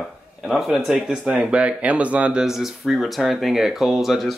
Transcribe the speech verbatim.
And I'm finna take this thing back. Amazon does this free return thing at Kohl's. I just